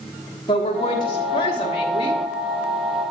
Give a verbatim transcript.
But we're going to surprise them, ain't we?